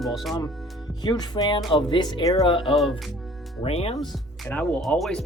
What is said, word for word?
So I'm a huge fan of this era of Rams, and I will always